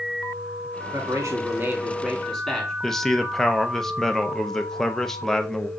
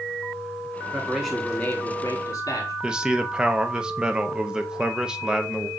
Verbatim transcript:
Preparations were made with great dispatch. To see the power of this metal of the cleverest lad in the world.